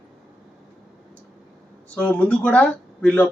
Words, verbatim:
so ముందు కూడా వీళ్ళు